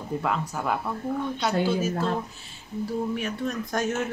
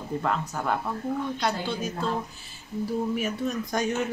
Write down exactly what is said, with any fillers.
Diba ang sarap? Agoy, kanto dito. Indomie, aduan sa'yo.